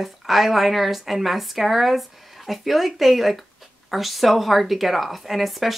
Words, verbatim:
with eyeliners and mascaras, I feel like they like are so hard to get off, and especially